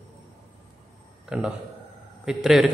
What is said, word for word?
കണ്ടോ? അപ്പോൾ ഇത്രയൊരു